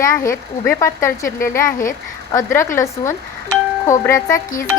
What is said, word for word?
आहेत, उभे पातळ चिरलेले आहेत, अद्रक लसूण, खोबऱ्याचा कीस